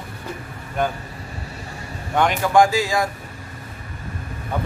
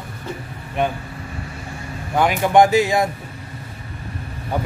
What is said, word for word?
Yan. Aking kabady, yan.